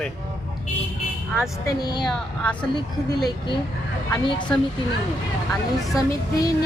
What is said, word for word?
आज त्यांनी असं लेखी दिले की आम्ही एक समिती नेमू आणि समिती